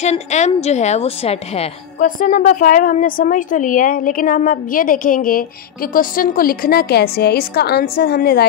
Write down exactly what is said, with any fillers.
M जो है वो सेट है। क्वेश्चन नंबर फाइव हमने समझ तो लिया है, लेकिन हम अब ये देखेंगे कि क्वेश्चन को लिखना कैसे है। इसका आंसर हमने राइट